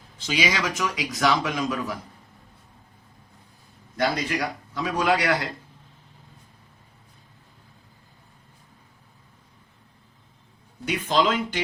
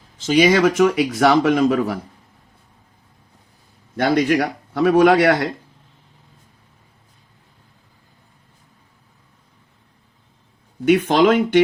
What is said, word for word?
सो ये है बच्चों एग्जाम्पल नंबर वन। ध्यान दीजिएगा, हमें बोला गया है द फॉलोइंग